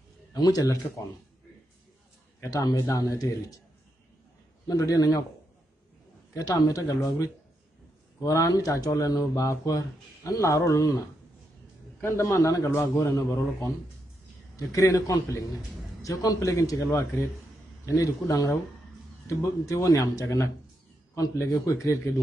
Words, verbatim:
angu che lerke kono eta me da na te rich mendo de na nyok keta me ta galwa rich koran mi cha chole no ba kwar an la rol na kan da man da na galwa gore no barolo kon te créer ne conflict ne che conflict ci galwa créer ene di ku dang raw te te won yam ca nak conflict ko créer ke